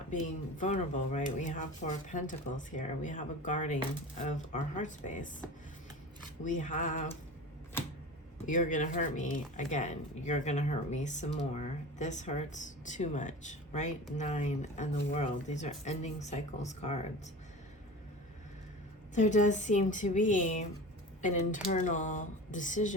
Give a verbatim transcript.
being vulnerable, right? We have Four of Pentacles here. We have a guarding of our heart space. We have, you're gonna hurt me again. You're gonna hurt me some more. This hurts too much, right? Nine and the World. These are ending cycles cards. There does seem to be an internal decision